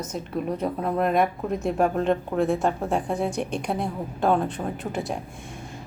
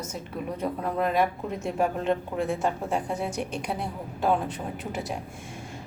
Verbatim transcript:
সেটগুলো যখন আমরা র্যাপ করে দিই, বাবল র্যাপ করে দিই, তারপর দেখা যায় যে এখানে হুকটা অনেক সময় ছুটে যায়।